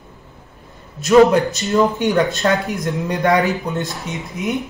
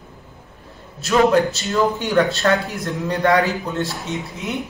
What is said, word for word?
जो बच्चियों की रक्षा की जिम्मेदारी पुलिस की थी